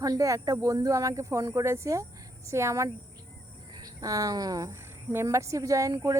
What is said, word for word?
খণ্ডে একটা বন্ধু আমাকে ফোন করেছে, সে আমার মেম্বারশিপ জয়েন করে